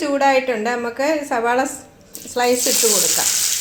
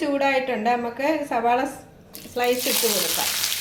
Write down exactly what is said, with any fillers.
ചൂടായിട്ടുണ്ട്. നമുക്ക് സവാള സ്ലൈസ് ഇട്ട് കൊടുക്കാം.